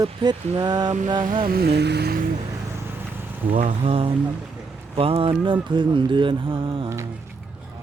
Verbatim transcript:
เพชรงามน้ำหนึ่งหวานปานน้ำพึ่งเดือนห้า